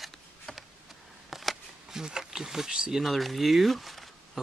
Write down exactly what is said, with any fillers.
Let's see another view.